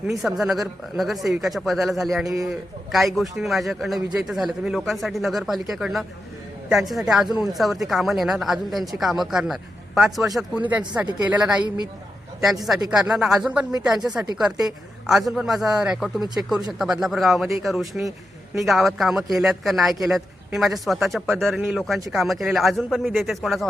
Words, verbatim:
मी समजा नगर नगरसेविकाच्या पदाला झाले आणि काही गोष्टींनी माझ्याकडनं विजयित झाले तर मी लोकांसाठी नगरपालिकेकडनं त्यांच्यासाठी अजून उंचावरती कामं नेणार, अजून त्यांची कामं करणार. पाच वर्षात कुणी त्यांच्यासाठी केलेलं नाही, मी त्यांच्यासाठी करणार ना, अजून पण मी त्यांच्यासाठी करते. अजून पण माझा रेकॉर्ड तुम्ही चेक करू शकता बदलापूर गावामध्ये का रोशनीनी गावात कामं केल्यात का नाही केल्यात. मी माझ्या स्वतःच्या पदरनी लोकांची कामं केलेली, अजून पण मी देतेच. कोणाचा